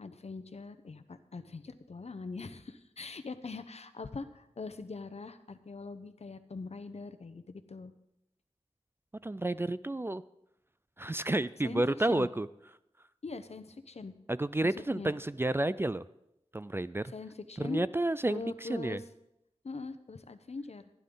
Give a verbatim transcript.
adventure, ya apa adventure petualangan ya. Ya kayak apa eh, sejarah, arkeologi kayak Tomb Raider kayak gitu-gitu. Oh, Tomb Raider itu Skype Science baru tahu fiction. aku. Iya, science fiction. Aku kira itu Maksudnya tentang sejarah aja loh, Tomb Raider. science fiction Ternyata science eh, fiction ya. plus eh, plus adventure.